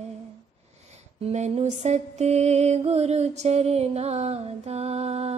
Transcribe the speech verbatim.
मैनू सतगुरु चरना दा